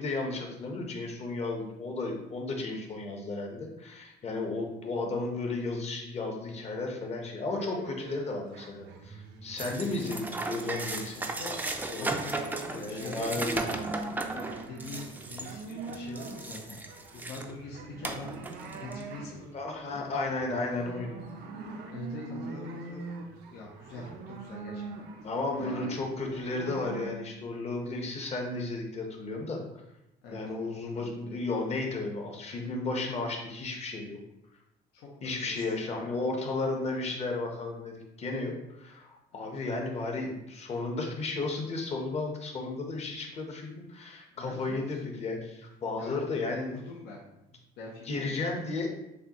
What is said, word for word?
de yanlış hatırlamıyorum. James Wan yazdı. O da onu da James Wan yazdı herhalde. Yani o o adamın böyle yazışı yazdığı hikayeler falan şey. Ama çok kötüleri de var mesela. Sen de mi izledin? Long Hall's'i? Yani aha, aynen aynen aynen oyun. Ama bunun çok kötüleri de var yani işte o Long Legs'i sen de izledik diye hatırlıyorum da. Evet. Yani o uzun baş... Yo neydi öyle? Filmin başını açtık hiçbir şey yok. Çok Hiçbir şey kalitesiz yaşanmıyor. ya. Ortalarında bir şeyler bakalım dedik. Gene yok. Abi yani bari sonunda bir şey olsun diye sonunu aldık. Sonunda da bir şey çıkmadı filmin. Ben Kafayı filmi yedirdik yani. Bazıları da ben yani okudum ben. Ben filmi okudum. gireceğim diye